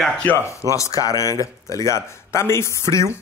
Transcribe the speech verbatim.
Aqui, ó, nosso caranga, tá ligado? Tá meio frio,